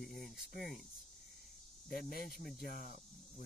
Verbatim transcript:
and experience. That management job was